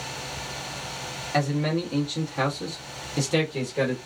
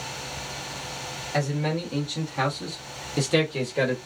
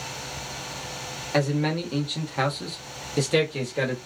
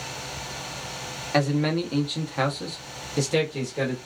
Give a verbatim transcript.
As in many ancient houses, the staircase got a